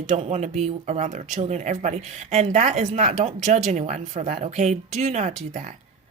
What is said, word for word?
don't want to be around their children, everybody. And that is not, don't judge anyone for that, okay? Do not do that,